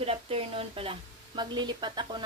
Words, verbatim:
Good afternoon pala. Maglilipat ako